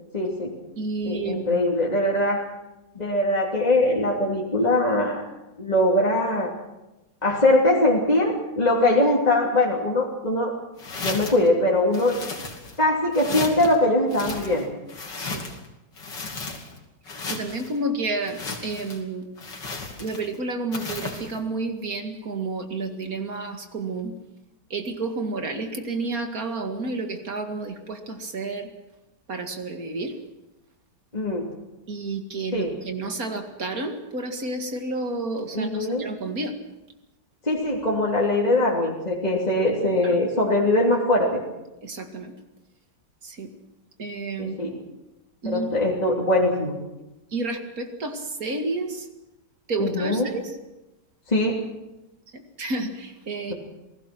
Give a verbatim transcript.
Sí, sí, sí, Y increíble. De verdad, de verdad que la película logra hacerte sentir lo que ellos estaban, bueno, uno, uno, yo me cuide, pero uno casi que siente lo que ellos estaban viviendo. y también como que em, la película como que grafica muy bien como los dilemas como éticos o morales que tenía cada uno y lo que estaba como dispuesto a hacer para sobrevivir. Mm, Y que los que sí. no se adaptaron, por así decirlo, o sea, no salieron Ujú. con vida. Sí, sí, como la ley de Darwin, se- que se, Claro, se sobrevive el más fuerte. exactamente. Sí. Sí, Em, sí, pero y, es lo- buenísimo. y respecto a series, ¿te gusta ver Ujú. series? Sí, Sí. Eh,